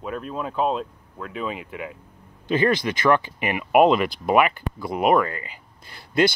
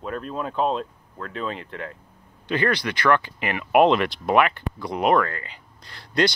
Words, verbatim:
whatever you want to call it, we're doing it today. So here's the truck in all of its black glory. This